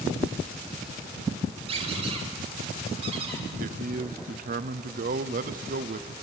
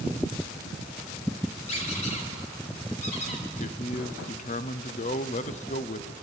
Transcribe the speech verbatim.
If he is determined to go, let us go with him.